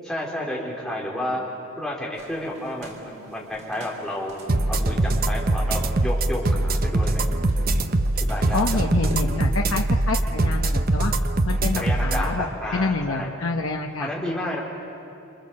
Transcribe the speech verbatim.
ใช่ ๆ เลย incline หรือว่าคุณวางแผนไอ้เครื่องที่แบบว่ามัน มัน มันคล้าย ๆ แบบเราเอามือจับซ้ายขวาแล้วโยก ๆ ขาไปด้วยไหม? อธิบายยอ๋อ าก เห็น ๆ ๆ ค่ะ คล้าย ๆ คล้าย ๆ จักรยานน่ะ แต่ว่ามันเป็นแบจับขกรยานอากาศ แบบ อา แค่นั้นอย่างเดียว ใช่ อา จักรยานอาๆ กอัาน ศ นั้นดีมากนะ